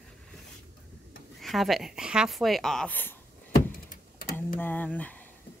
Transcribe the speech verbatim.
have it halfway off, and then